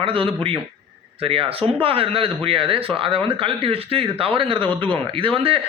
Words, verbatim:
ஆனால் வந்து புரியும். சரியா? சொம்பாக இருந்தால் இது புரியாது. ஸோ அதை வந்து கழட்டி வச்சுட்டு இது தவறுங்கிறத ஒத்துக்கோங்க. இது வந்து